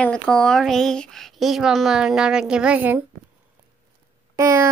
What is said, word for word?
in the car. He's, he's from another division. And